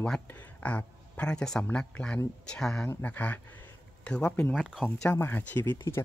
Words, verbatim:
วัดพระราชสำนักล้านช้างนะคะถือว่าเป็นวัดของเจ้ามหาชีวิตที่จะ